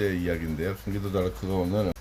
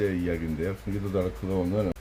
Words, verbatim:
이야기인데요. 경기도 다르크가 오늘